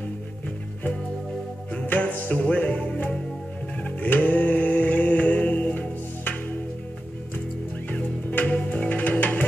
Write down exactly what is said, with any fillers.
That's the way it is.